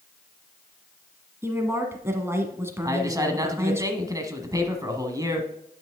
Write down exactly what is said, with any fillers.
He remarked that a light was burning. I have decided not to do a thing in connection with the paper for a whole year.